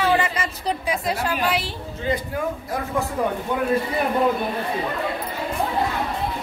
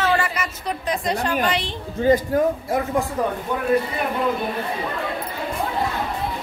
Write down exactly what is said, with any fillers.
ওরা কাজ করতেছে সবাই। একটু রেস্ট নাও, আর একটু বসতে দাও, পরে রেস্ট নিয়ে আর বড় জন্য